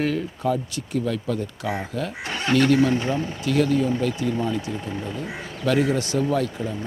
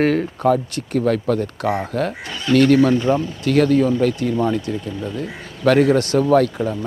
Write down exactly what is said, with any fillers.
காட்சிக்கு வைப்பதற்காக நீதிமன்றம் திகதி ஒன்றை தீர்மானித்திருக்கின்றது. வருகிற செவ்வாய்க்கிழமை